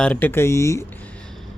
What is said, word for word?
ഡയറക്റ്റൊക്കെ ഈ